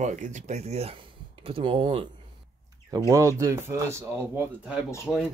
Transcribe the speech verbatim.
Right, get this back together. Put them all on it. So what I'll do first, I'll wipe the table clean.